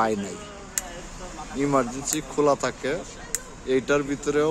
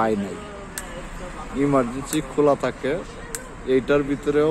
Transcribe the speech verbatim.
পাই নাই। ইমার্জেন্সি খোলা থাকে, এইটার ভিতরেও